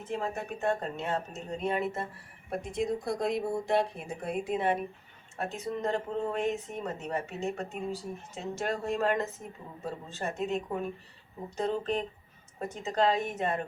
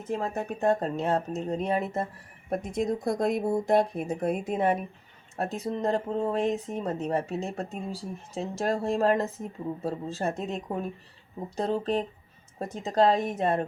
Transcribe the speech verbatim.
तिचे माता पिता कन्या आपले घरी आणिता पतीचे दुःख करी बहुता खेद करी ते नारी अतिसुंदर पूर्ववयसी मदी व्यापिले पती दिवशी चंचळ होय मानसी पुरुपर पुरुषाते देखोनी गुप्तरूपे क्वचित काळी जार